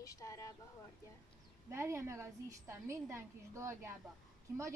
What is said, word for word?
Istárába hordja. Verje meg az Isten minden kis dolgába, ki